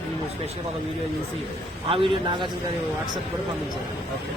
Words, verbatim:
మేము స్పెషల్గా ఒక వీడియో తీసి ఆ వీడియో నాగార్జున గారి వాట్సాప్ కూడా పంపించారు. ఓకే.